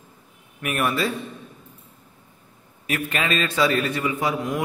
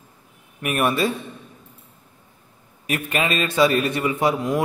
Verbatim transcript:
நீங்க வந்து if candidates are eligible for more